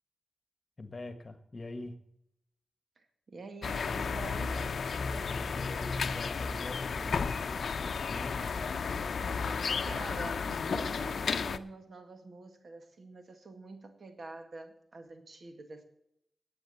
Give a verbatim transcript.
Rebeca, e aí? E aí, tudo bom? Tudo bem, e aí? Cara, eu tô escutando umas novas músicas assim, mas eu sou muito apegada às antigas,